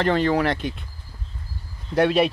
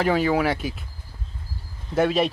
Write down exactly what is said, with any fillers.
Nagyon jó nekik. De ugye